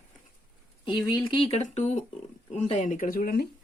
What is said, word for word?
ఈ వీల్ కి ఇక్కడ టూ ఉంటాయండి, ఇక్కడ చూడండి